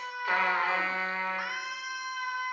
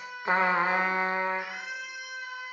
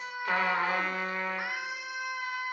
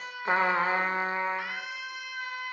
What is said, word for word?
(no speech)